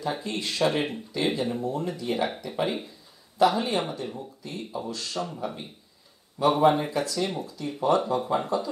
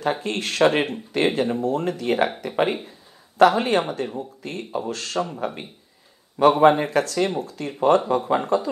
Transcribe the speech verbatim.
থাকি, ঈশ্বরেরতে যেন মন দিয়ে রাখতে পারি, তাহলেই আমাদের মুক্তি অবশ্যম্ভাবী। ভগবানের কাছে মুক্তির পথ, ভগবান কত